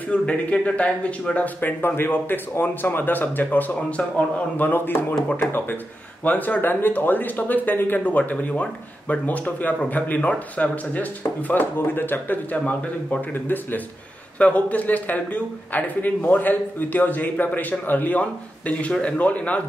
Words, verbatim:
if you dedicate the time which you would have spent on wave optics on some other subject, or on some on, on one of these more important topics. Once you are done with all these topics, then you can do whatever you want, but most of you are probably not. So I would suggest you first go with the chapters which are marked as important in this list. So I hope this list helped you, and if you need more help with your J E E preparation early on, then you should enroll in our